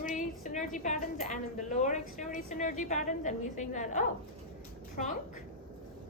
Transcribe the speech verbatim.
synergy patterns and in the lower extremity synergy patterns, and we're saying that, oh, trunk